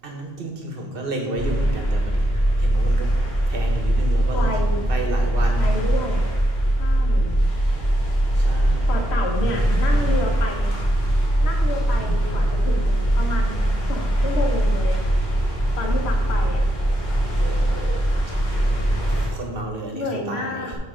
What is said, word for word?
อันนั้นจริงๆผมก็เล็งไว้อยู่เหมือนกันแต่มันเห็นว่ามันก็แพงนิดนึงแล้วก็ไปหลายวันไปด้วยใช่ขอเต่าเนี่ยนั่งเรือไปนั่งเรือไปกว่าจะถึงประมาณสองชั่วโมงเลยตอนที่ปักไปคนเมาเรือนี่เขาตาย